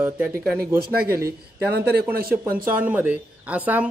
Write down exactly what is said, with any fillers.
त्या ठिकाणी घोषणा केली। त्यानंतर एकोणीसशे पंचावन्न मध्ये आसाम